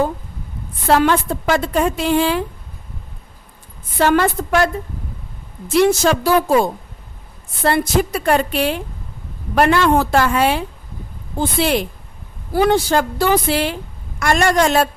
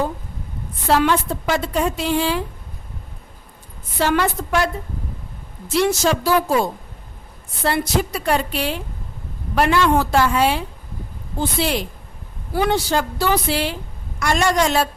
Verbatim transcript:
समस्त पद कहते हैं। समस्त पद जिन शब्दों को संक्षिप्त करके बना होता है उसे उन शब्दों से अलग अलग